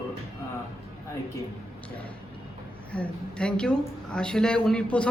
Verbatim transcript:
আর কি। Thank you. আসলে উনি প্রথম